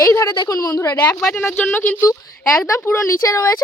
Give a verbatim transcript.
এই ধারে দেখুন বন্ধুরা র্যাক বাজানোর জন্য কিন্তু একদম পুরো নিচে রয়েছে